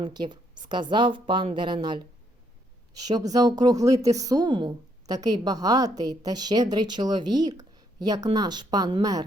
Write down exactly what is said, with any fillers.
– сказав пан Дереналь. Щоб заокруглити суму, такий багатий та щедрий чоловік, як наш пан мер,